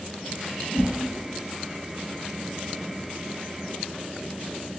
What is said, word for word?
(no speech)